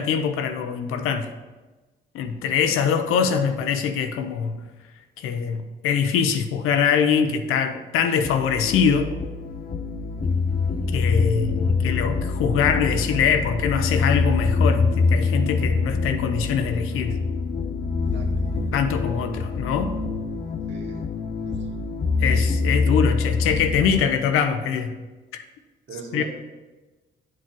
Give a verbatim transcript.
tiempo para lo importante. Entre esas dos cosas me parece que es como que es difícil juzgar a alguien que está tan desfavorecido que, que lo juzgarlo y decirle, eh, ¿por qué no haces algo mejor? Que hay gente que no está en condiciones de elegir, tanto como otros, ¿no? Es, es duro, che, che, qué temita que tocamos. Sí.